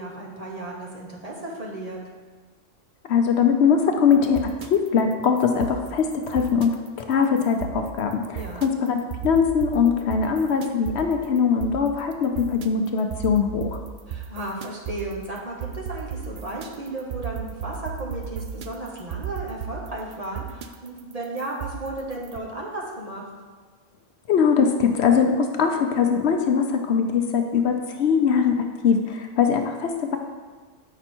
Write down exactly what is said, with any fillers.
nach ein paar Jahren das Interesse verliert? Also damit ein Musterkomitee aktiv bleibt, braucht es einfach feste Treffen und klar verteilte Aufgaben. Ja. Transparente Finanzen und kleine Anreize wie Anerkennung im Dorf halten auf jeden Fall die Motivation hoch. Ah, verstehe. Und sag mal, gibt es eigentlich so Beispiele, wo dann Wasserkomitees besonders lange erfolgreich waren? Und wenn ja, was wurde denn dort anders gemacht? Genau, das gibt's. Also in Ostafrika sind manche Wasserkomitees seit über zehn Jahren aktiv, weil sie einfach feste